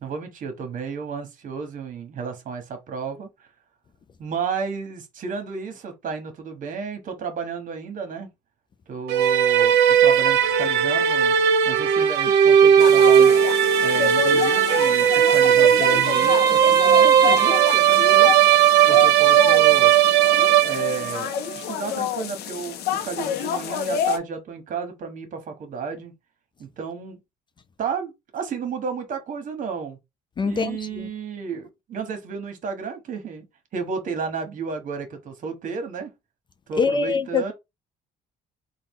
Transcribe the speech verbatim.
Não vou mentir, eu tô meio ansioso em relação a essa prova, mas tirando isso, tá indo tudo bem, tô trabalhando ainda, né? Tô, tô trabalhando fiscalizando, não sei se ainda eu te contei que eu trabalho é, no Delícia, fiscalizando P M I, porque eu fiscalizo de manhã e à tarde já tô em casa para mim ir pra faculdade, então tá, assim, não mudou muita coisa não. Entendi. E eu não sei se tu viu no Instagram que eu voltei lá na bio agora que eu tô solteiro, né? Tô Eita. aproveitando.